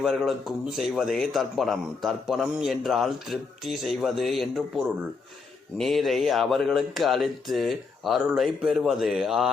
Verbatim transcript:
இவர்களுக்கும் செய்வதே தர்ப்பணம். தர்ப்பணம் என்றால் திருப்தி செய்வது என்று பொருள். நீரை அவர்களுக்கு அளித்து அருளை பெறுவது.